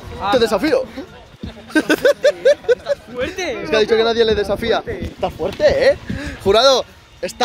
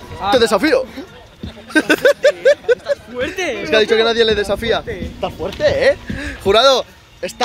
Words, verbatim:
Te desafío. Fuerte. Es que ha dicho que nadie le desafía. Está fuerte, ¿eh? Jurado.